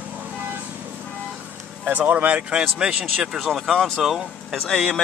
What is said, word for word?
Has automatic transmission, shifters on the console, has A M